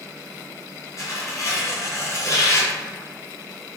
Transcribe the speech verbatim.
(no speech)